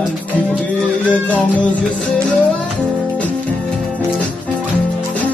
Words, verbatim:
qui brille dans nos yeux, c'est le